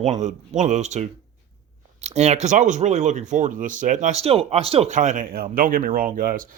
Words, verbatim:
One of the one of those two. And because I was really looking forward to this set, and I still I still kind of am. Don't get me wrong, guys.